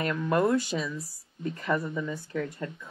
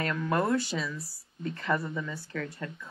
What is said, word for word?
My emotions, because of the miscarriage, had